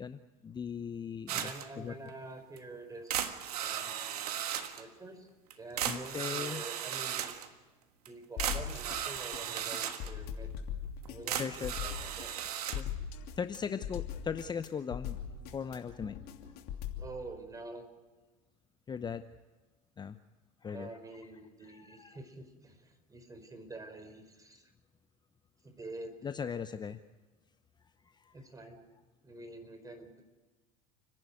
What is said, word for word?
Yan, di coba tuh. Sure, sure. thirty seconds cool thirty seconds cooldown for my ultimate. Oh no. You're dead. No. Very good. I mean the he's mentioned that he's he did. That's okay, that's okay. It's fine. I mean we can